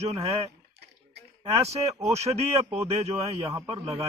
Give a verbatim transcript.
जो है ऐसे औषधीय पौधे जो हैं यहाँ पर लगाए